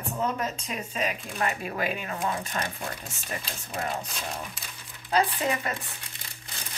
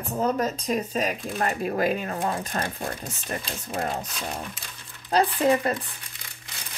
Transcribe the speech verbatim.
It's a little bit too thick. You might be waiting a long time for it to stick as well. So let's see if it's